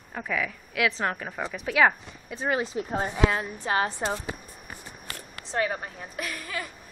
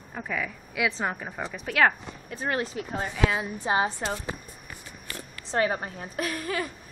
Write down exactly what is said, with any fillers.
Okay, it's not going to focus, but yeah, it's a really sweet color, and uh, so, sorry about my hand.